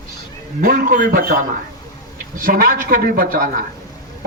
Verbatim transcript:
मुल्क को भी बचाना है, समाज को भी बचाना है।